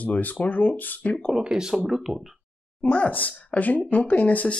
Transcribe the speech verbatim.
dois conjuntos e eu coloquei sobre o todo. Mas a gente não tem necessidade